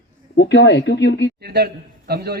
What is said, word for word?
वो क्यों है? क्योंकि उनकी सिरदर्द, कमजोरी